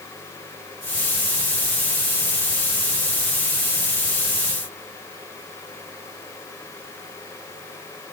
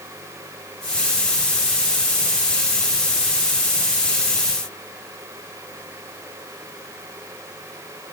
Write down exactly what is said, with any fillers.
(no speech)